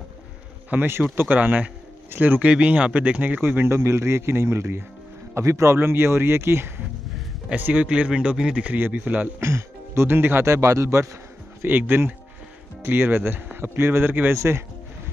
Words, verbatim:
हमें शूट तो कराना है, इसलिए रुके भी हैं यहाँ पे देखने के लिए कोई विंडो मिल रही है कि नहीं मिल रही है। अभी प्रॉब्लम ये हो रही है कि ऐसी कोई क्लियर विंडो भी नहीं दिख रही है अभी फ़िलहाल। दो दिन दिखाता है बादल बर्फ़, फिर एक दिन क्लियर वेदर। अब क्लियर वेदर की वजह से